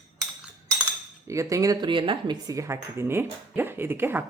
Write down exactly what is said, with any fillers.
ಈಗ ತೆಂಗಿನ ತುರಿಯನ್ನು ಮಿಕ್ಸಿಗೆ ಹಾಕಿದ್ದೀನಿ. ಈಗ ಇದಕ್ಕೆ ಹಾಕಿ